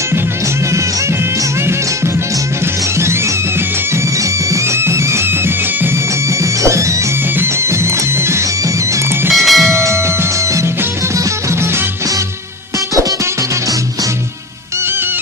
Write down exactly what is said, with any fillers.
(no speech)